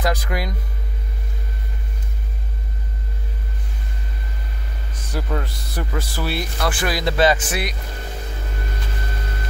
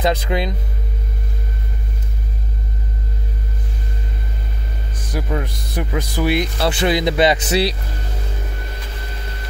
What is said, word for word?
touchscreen. Super, super sweet. I'll show you in the back seat.